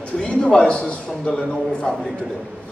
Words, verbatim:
Three devices from the Lenovo family today.